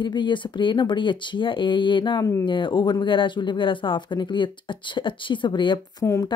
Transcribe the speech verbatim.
फिर भी ये स्प्रे ना बड़ी अच्छी है। ये ना ओवन वगैरह चूल्हे वगैरह साफ़ करने के लिए अच्छी अच्छी स्प्रे है, फोम